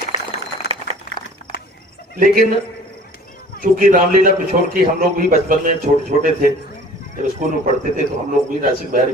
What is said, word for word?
लेकिन चूंकि रामलीला पिछोड़ की हम लोग भी बचपन में छोटे छोटे थे, जब स्कूल में पढ़ते थे तो हम लोग भी राशिक बिहारी